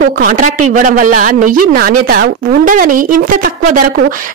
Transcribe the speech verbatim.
contract ఇవ్వడం వల్ల నెయ్యి నాణ్యత ఉండదని ఇంత తక్కువ ధరకు